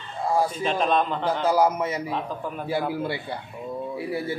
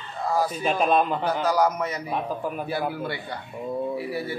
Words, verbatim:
hasil data lama. Data lama yang di, diambil mereka. Oh, ini iya. Jadi